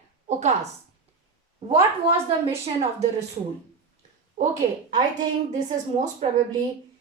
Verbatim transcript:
Ukas, what was the mission of the Rasul? Okay, I think this is most probably